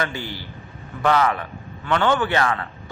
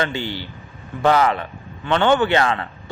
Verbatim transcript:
ਦੀ ਬਾਲ ਮਨੋਵਿਗਿਆਨ